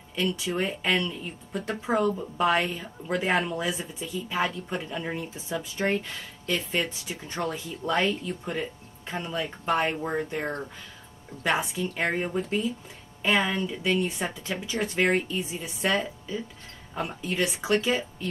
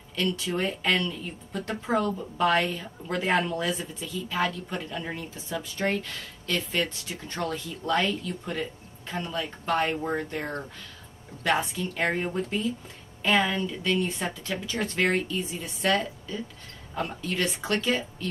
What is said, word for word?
into it, and you put the probe by where the animal is. If it's a heat pad, you put it underneath the substrate. If it's to control a heat light, you put it kind of like by where their basking area would be, and then you set the temperature. It's very easy to set it. Um, you just click it. You